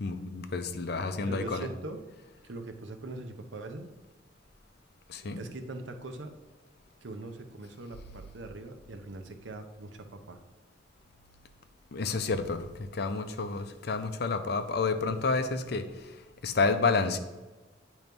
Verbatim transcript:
mm, pues lo vas haciendo Pero ahí yo con él. siento que lo que pasa con el salchipapa a veces Sí. es que hay tanta cosa que uno se come solo la parte de arriba y al final se queda mucha papa. Eso es cierto, que queda mucho, queda mucho a la papa, o de pronto a veces que está desbalanceado